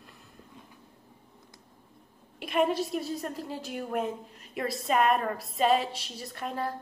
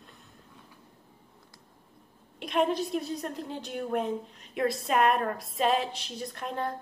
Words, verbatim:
It kind of just gives you something to do when you're sad or upset. She just kind of